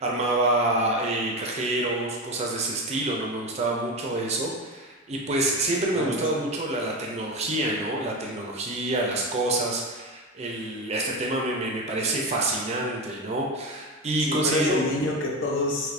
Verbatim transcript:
armaba eh, cajeros, cosas de ese estilo, ¿no? Me gustaba mucho eso. Y pues siempre me ha gustado mucho la, la tecnología, ¿no? La tecnología, las cosas. El, este tema me, me, me parece fascinante, ¿no? Y Sí, pero eres considero. el niño que todos